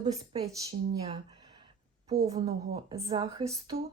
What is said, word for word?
забезпечення повного захисту